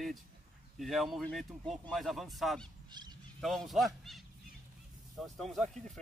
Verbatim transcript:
que já é um movimento um pouco mais avançado. Então vamos lá? Então estamos aqui de frente.